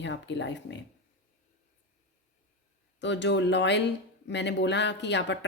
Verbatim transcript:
है आपकी लाइफ में। तो जो लॉयल, मैंने बोला कि आप